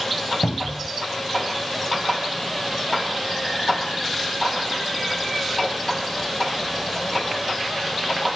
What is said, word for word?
(no speech)